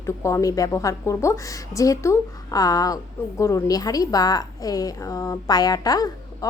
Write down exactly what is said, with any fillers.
একটু কমই ব্যবহার করব, যেহেতু গরুর নেহারি বা পায়াটা